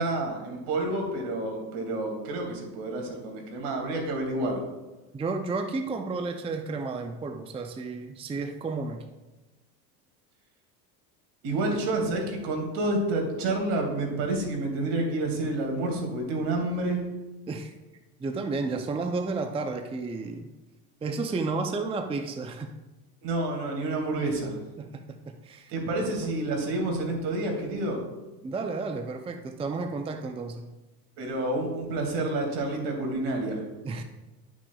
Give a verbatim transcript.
en polvo, pero, pero creo que se podrá hacer con descremada. Habría que averiguar. Yo, yo aquí compro leche descremada en polvo, o sea, sí, sí es común aquí. Igual, Joan, sabes que con toda esta charla me parece que me tendría que ir a hacer el almuerzo porque tengo un hambre. Yo también, ya son las dos de la tarde aquí. Eso sí, no va a ser una pizza. No, no, ni una hamburguesa. ¿Te parece si la seguimos en estos días, querido? Dale, dale, perfecto. Estamos en contacto entonces. Pero un placer la charlita culinaria.